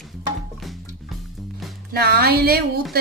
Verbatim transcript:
நான் ஆயிலே ஊத்த